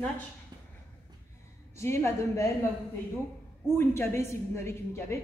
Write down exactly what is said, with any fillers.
J'ai ma dumbbell, ma bouteille d'eau ou une cabée si vous n'avez qu'une cabée.